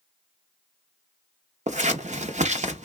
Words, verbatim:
(no speech)